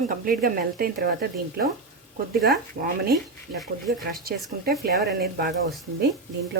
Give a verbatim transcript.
కంప్లీట్గా మెల్ట్ అయిన తర్వాత దీంట్లో కొద్దిగా వాముని ఇలా కొద్దిగా క్రష్ చేసుకుంటే ఫ్లేవర్ అనేది బాగా వస్తుంది. దీంట్లో